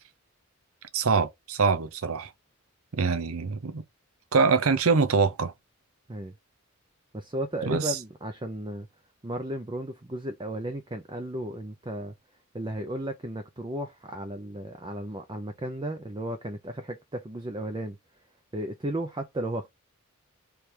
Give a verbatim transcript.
صعب صعب بصراحة يعني. كا- كان شيء متوقع. ايوه، بس هو تقريبا بس عشان مارلين بروندو في الجزء الاولاني كان قال له انت اللي هيقول لك انك تروح على ال... على الم... على المكان ده اللي هو كانت اخر حاجه في الجزء الاولاني، اقتله حتى لو هو